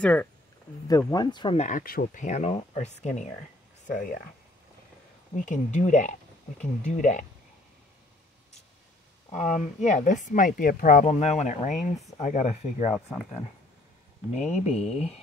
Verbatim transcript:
Are the ones from the actual panel are skinnier, so yeah, we can do that. We can do that. Um, yeah, this might be a problem though when it rains. I gotta figure out something. Maybe